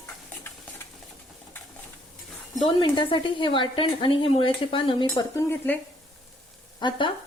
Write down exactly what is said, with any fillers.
दोन मिनिटांसाठी हे वाटण आणि हे मुळ्याचे पानं मी परतून घेतले. आता